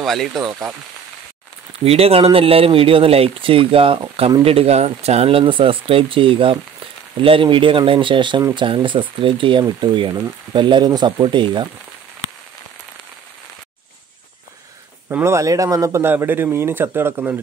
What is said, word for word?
വലയിട്ട് നോക്കാം. വീഡിയോ കാണുന്ന എല്ലാവരും വീഡിയോ ഒന്ന് ലൈക്ക് ചെയ്യുക, കമൻ്റ് ഇടുക, ചാനലൊന്ന് സബ്സ്ക്രൈബ് ചെയ്യുക. എല്ലാവരും വീഡിയോ കണ്ടതിന് ശേഷം ചാനൽ സബ്സ്ക്രൈബ് ചെയ്യാൻ വിട്ടുപോവുകയാണ്. അപ്പോൾ എല്ലാവരും ഒന്ന് സപ്പോർട്ട് ചെയ്യുക. നമ്മൾ വലയിടാൻ വന്നപ്പോൾ ഇവിടെ ഒരു മീൻ ചത്തു കിടക്കുന്നുണ്ട്.